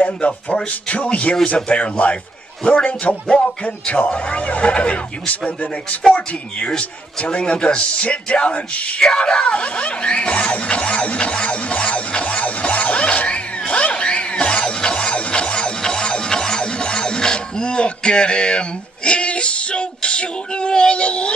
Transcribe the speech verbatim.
spend the first two years of their life learning to walk and talk. Then you spend the next fourteen years telling them to sit down and shut up! Look at him! He's so cute and all the